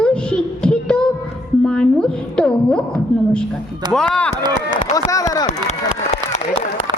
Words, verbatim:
শিক্ষিত মানুষ তো হোক। নমস্কার। বাহ, অসাধারণ।